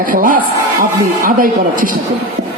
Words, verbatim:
ইখলাস আপনি আদায় করার চেষ্টা করুন।